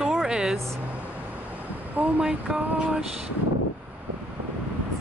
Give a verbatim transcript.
door is. Oh my gosh.